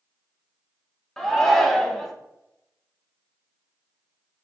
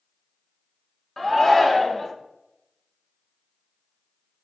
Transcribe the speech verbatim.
(no speech)